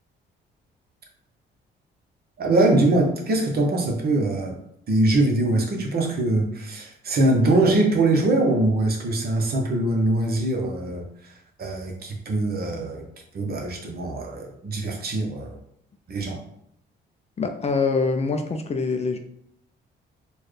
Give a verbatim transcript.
Ah bah ouais, dis-moi, qu'est-ce que tu en penses un peu euh, des jeux vidéo? Est-ce que tu penses que c'est un danger pour les joueurs ou est-ce que c'est un simple lo- loisir euh, euh, qui peut, euh, qui peut bah, justement euh, divertir euh, les gens? Bah, euh, moi, je pense que les, les-